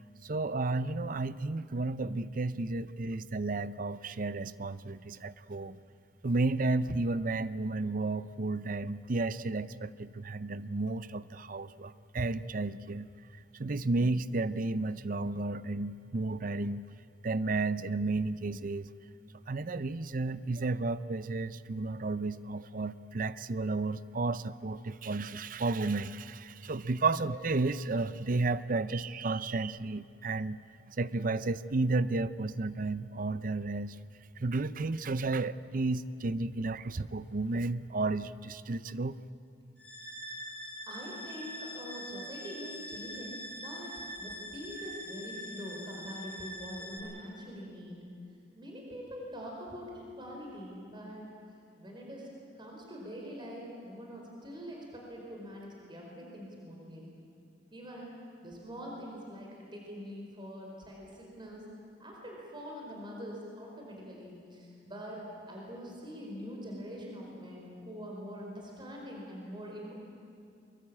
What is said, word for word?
So, uh, you know, I think one of the biggest reasons is the lack of shared responsibilities at home. So many times, even when women work full time, they are still expected to handle most of the housework and childcare. So this makes their day much longer and more tiring than men's in many cases. So another reason is that workplaces do not always offer flexible hours or supportive policies for women. So because of this, uh, they have to adjust constantly and sacrifices either their personal time or their rest. So do you think society is changing enough to support women, or is it still slow? I think uh, society is changing, but the speed is very slow compared to what women actually need. Many people talk about equality, but when it is comes to daily life, women are still expected to manage everything smoothly. Even the small things like taking leave for child sickness often fall on the mothers automatically. But I do see a new generation of men who are more understanding and more eco-